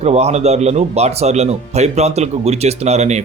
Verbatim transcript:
వాహనదారులను బాటసారులను భయభ్రాంతులకు గురి చేస్తున్నారనే